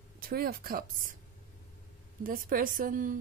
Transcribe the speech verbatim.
Three of Cups. This person